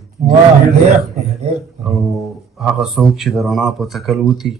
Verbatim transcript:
او هغه څوک چې د رڼا په څکل وتی